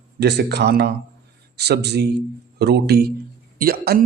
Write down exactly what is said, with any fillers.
जैसे खाना, सब्जी, रोटी या अन्य